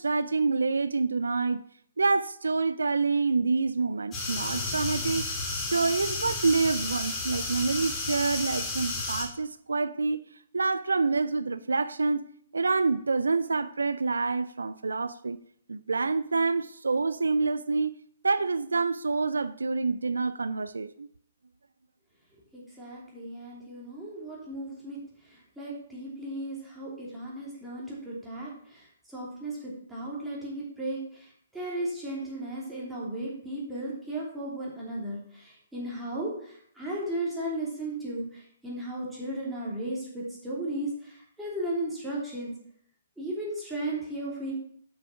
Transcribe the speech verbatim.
stretching late into night. There's storytelling in these moments, not dramatic stories but lived ones, like memories shared, like some passes quietly, laughter mixed with reflections. Iran doesn't separate life from philosophy, it blends them so seamlessly that wisdom shows up during dinner conversation. Exactly, and you know what moves me like deeply is how Iran has learned to protect softness without letting it break. There is gentleness in the way people care for one another, in how elders are listened to, in how children are raised with stories rather than instructions. Even strength here feels